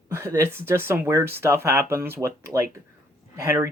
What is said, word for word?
it's just some weird stuff happens with, like, Henry